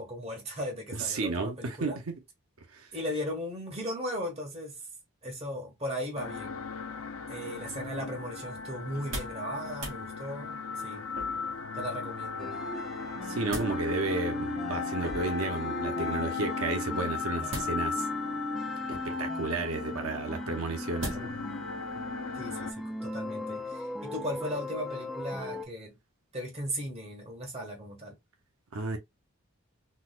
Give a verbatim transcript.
poco muerta desde que salió Sí, la última ¿no? película. Y le dieron un giro nuevo, entonces eso por ahí va bien. Eh, la escena de la premonición estuvo muy bien grabada, me gustó. Sí, te la recomiendo. Sí, ¿no? Como que debe, va haciendo que hoy en día con la tecnología que ahí se pueden hacer unas escenas espectaculares de- para las premoniciones. Sí, sí, sí, totalmente. ¿Y tú cuál fue la última película que te viste en cine, en una sala como tal? Ah,